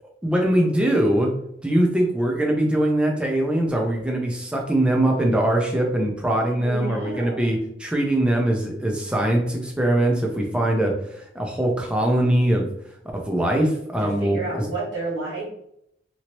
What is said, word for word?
When we do, do you think we're going to be doing that to aliens? Are we going to be sucking them up into our ship and prodding them? Yeah. Are we going to be treating them as, as science experiments? If we find a, a whole colony of, of life, um, figure we'll, out what they're like.